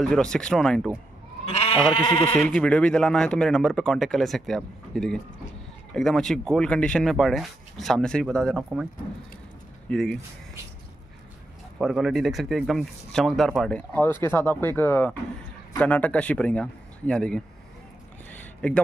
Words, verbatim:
Zero six to nine to. अगर किसी को सेल की वीडियो भी दिलाना है तो मेरे नंबर पे कांटेक्ट कर ले सकते हैं आप। ये देखिए एकदम अच्छी गोल्ड कंडीशन में पड़े, सामने से भी बता दे रहा हूँ आपको मैं। ये देखिए फॉर क्वालिटी देख सकते हैं, एकदम चमकदार पार्ट है। और उसके साथ आपको एक कर्नाटक का शिप रहेगा, यहाँ देखिए एकदम